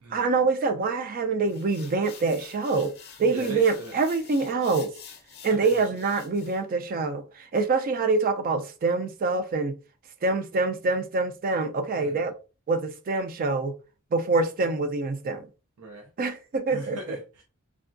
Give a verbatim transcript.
Mm-hmm. I always said, why haven't they revamped that show? They yeah, revamped they everything else. And they have not revamped the show, especially how they talk about STEM stuff and STEM, STEM, STEM, STEM, STEM. Okay, that was a STEM show before STEM was even STEM. Right.